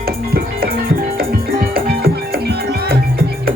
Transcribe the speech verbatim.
(no speech)